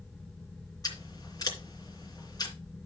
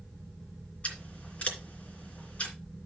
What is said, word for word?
(no speech)